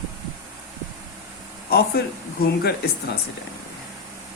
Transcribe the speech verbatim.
और फिर घूमकर इस तरह से जाएंगे।